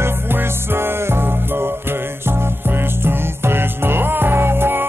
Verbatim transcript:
If we set the pace, face to face, no